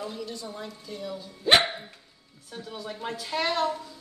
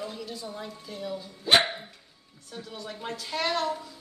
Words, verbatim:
He doesn't like the Sentinel's like, my tail.